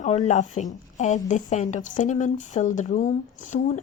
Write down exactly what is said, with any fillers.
or laughing, as the scent of cinnamon filled the room. Soon